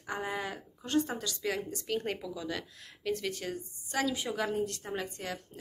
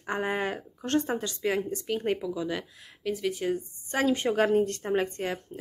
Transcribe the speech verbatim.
ale korzystam też z, pięk z pięknej pogody, więc wiecie, zanim się ogarnie gdzieś tam lekcje